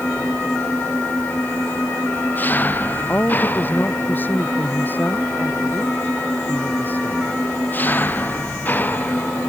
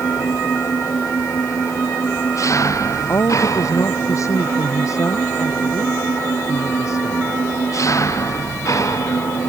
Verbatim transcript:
All that was not perceived in himself after this, he was asleep.